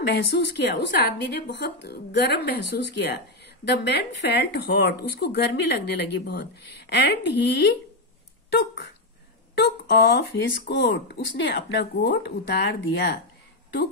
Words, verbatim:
महसूस किया, उस आदमी ने बहुत गर्म महसूस किया। द मैन फेल्ट हॉट, उसको गर्मी लगने लगी बहुत। And he took took off his coat, उसने अपना कोट उतार दिया।